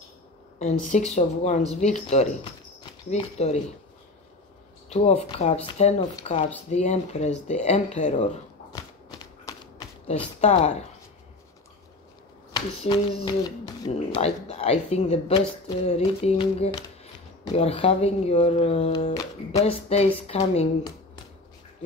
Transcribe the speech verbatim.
and Six of Wands, victory, victory. Two of Cups, Ten of Cups, the Empress, the Emperor, the Star. This is, uh, I, I think, the best uh, reading. You are having your uh, best days coming.